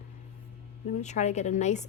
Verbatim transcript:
I'm going to try to get a nice